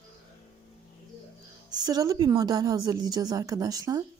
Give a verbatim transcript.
Sıralı bir model hazırlayacağız arkadaşlar.